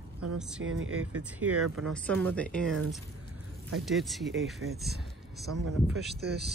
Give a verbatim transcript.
I don't see any aphids here, but on some of the ends, I did see aphids. So I'm gonna push this